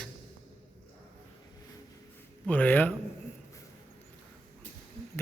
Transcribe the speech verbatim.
Buraya